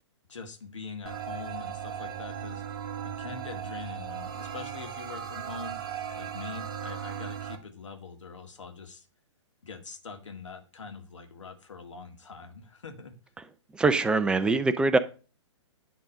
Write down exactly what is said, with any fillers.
just being at home and stuff like that because it can get draining, man. Especially if you work from home, like me, I, I gotta keep it leveled or else I'll just get stuck in that kind of like rut for a long time. For sure, man. The the great